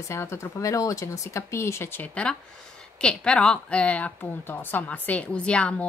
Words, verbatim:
sei andato troppo veloce, non si capisce, eccetera, che però eh, appunto insomma se usiamo